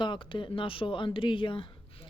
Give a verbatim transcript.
контакти нашого Андрія